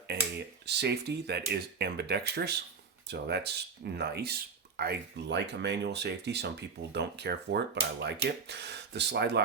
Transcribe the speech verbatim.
a safety that is ambidextrous, so that's nice. I like a manual safety. Some people don't care for it, but I like it. The slide lock